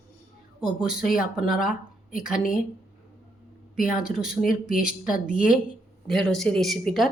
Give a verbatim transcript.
অবশ্যই আপনারা এখানে পেঁয়াজ রসুনের পেস্টটা দিয়ে ঢেঁড়সের রেসিপিটা